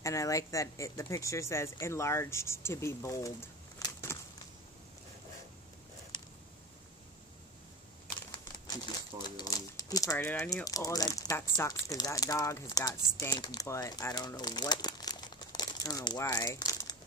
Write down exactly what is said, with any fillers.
And I like that it, the picture says enlarged to be bold. He just farted on you. He farted on you? Oh, that, that sucks, because that dog has got stank butt. I don't know what, I don't know why.